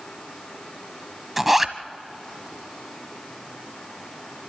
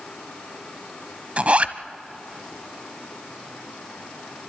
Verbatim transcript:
(no speech)